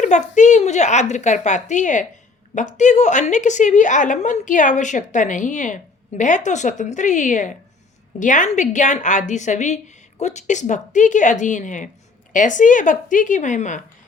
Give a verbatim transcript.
भक्ति ही मुझे आर्द्र कर पाती है। भक्ति को अन्य किसी भी आलम्बन की आवश्यकता नहीं है, वह तो स्वतंत्र ही है। ज्ञान विज्ञान आदि सभी कुछ इस भक्ति के अधीन है। ऐसी है भक्ति की महिमा।